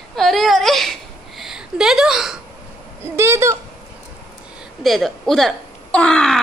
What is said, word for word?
अरे अरे दे दो दे दो दे दो उधर।